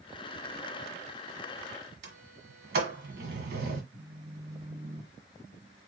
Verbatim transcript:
(no speech)